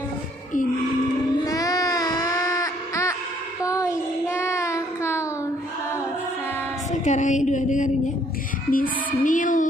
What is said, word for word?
Inna a'toinakal kautsar. Sekarang yang dua dengarin ya. Bismillah.